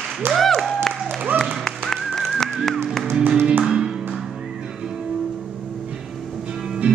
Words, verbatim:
Woo! Woo!